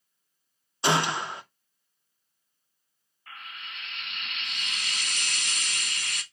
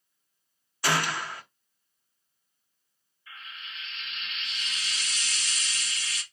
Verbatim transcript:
(no speech)